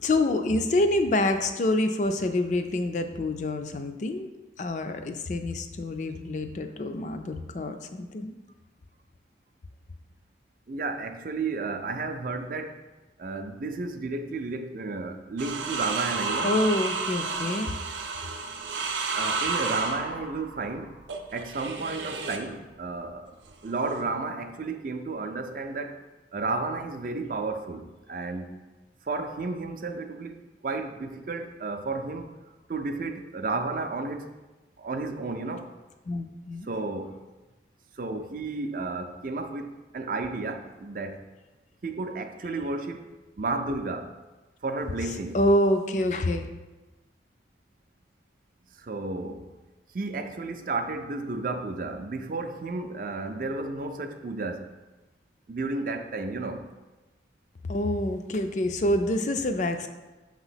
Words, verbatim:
So, is there any backstory for celebrating that puja or something? Or is there any story related to Ma Durga or something? Yeah, actually, uh, I have heard that uh, this is directly direct, uh, linked to Ramayana. You know, Oh, okay, okay. uh, in Ramayana, you will find at some point of time, uh, Lord Rama actually came to understand that Ravana is very powerful, and for him himself, it would be quite difficult uh, for him to defeat Ravana on his on his own. You know, Okay. so so he uh, came up with an idea that he could actually worship Ma Durga for her blessing. Oh, okay, okay. So he actually started this Durga Puja. Before him, uh, there was no such pujas during that time, you know. Oh, okay, okay. So this is the backstory.